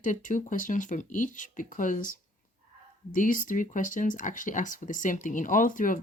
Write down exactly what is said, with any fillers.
selected two questions from each because these three questions actually ask for the same thing. In all three of